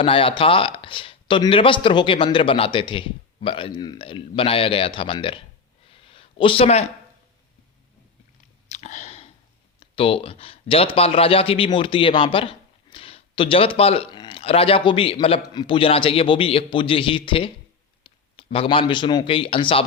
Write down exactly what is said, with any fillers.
बनाया था तो निर्वस्त्र होकर मंदिर बनाते थे, बनाया गया था मंदिर उस समय। तो जगतपाल राजा की भी मूर्ति है वहाँ पर, तो जगतपाल राजा को भी मतलब पूजना चाहिए, वो भी एक पूज्य ही थे, भगवान विष्णु के अंश